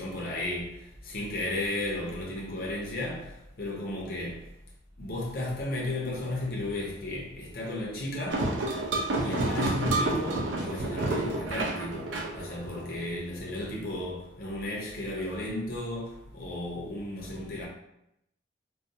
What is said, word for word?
son por ahí sin querer o que no tienen coherencia, pero como que vos estás tan metido en el personaje que lo ves que está con la chica y el chico o sea, porque el estereotipo es un ex que era violento o un, no sé, un tega